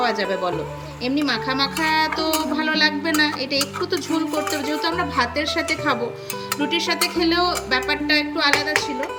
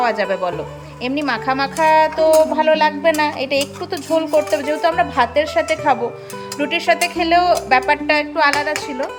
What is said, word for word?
খাওয়া যাবে বলো? এমনি মাখা মাখা তো ভালো লাগবে না, এটা একটু তো ঝোল করতে হবে, যেহেতু আমরা ভাতের সাথে খাবো। রুটির সাথে খেলেও ব্যাপারটা একটু আলাদা ছিল।